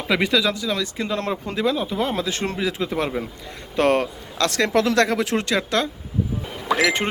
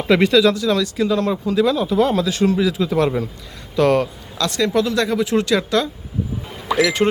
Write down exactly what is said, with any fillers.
আপনার বিস্তারিত জানতে চান আমাদের স্ক্রিন তো নাম্বার ফোন দেবেন অথবা আমাদের শোরুম ভিজিট করতে পারবেন। তো আজকে আমি প্রথম দেখাবো ছোটো চেয়ারটা। এই ছোটো